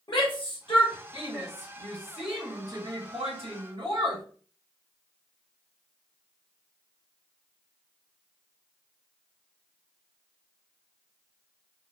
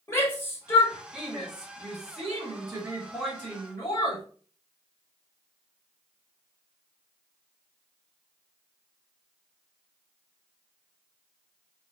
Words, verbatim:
Mister Penis, you seem to be pointing north.